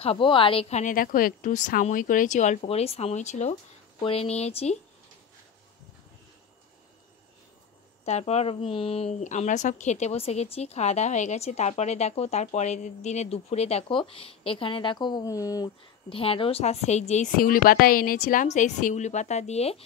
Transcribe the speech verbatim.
খাবো। আর এখানে দেখো একটু সামুই করেছি, অল্প করেই সামুই ছিল, করে নিয়েছি। তারপর আমরা সব খেতে বসে গেছি, খাওয়া দাওয়া হয়ে গেছে। তারপরে দেখো তারপরের দিনে দুপুরে দেখো এখানে দেখো ঢ্যাঁড়স আর সেই যেই শিউলি পাতা এনেছিলাম সেই শিউলি পাতা দিয়ে